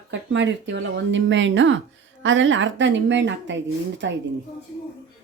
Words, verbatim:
Cut ಮಾಡಿರ್ತೀವಲ್ಲ ಒಂದು ನಿಂಬೆಹಣ್ಣು ಅದರಲ್ಲಿ ಅರ್ಧ ನಿಂಬೆಹಣ್ಣು ಹಾಕ್ತಾಯಿದ್ದೀನಿ ಹಿಂಡ್ತಾ ಇದ್ದೀನಿ.